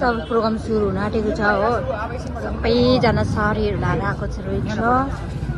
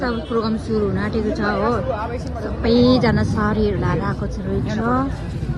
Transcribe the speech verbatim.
अब प्रोग्राम सुरु हुन आँटेको छ हो सबैजना सारीहरू लाएर आएको छ रहेछ